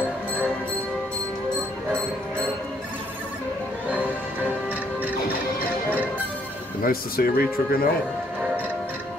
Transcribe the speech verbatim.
Nice to see a retro going out.